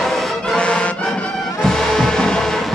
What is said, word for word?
(no speech)